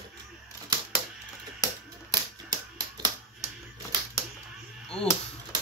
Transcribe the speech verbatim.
Oof.